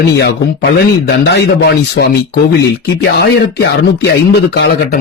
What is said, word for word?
பழனியாகும் பழனி தண்டாயுதபாணி சுவாமி கோவிலில் கிபி ஆயிரத்தி அறுநூத்தி ஐம்பது காலகட்டம்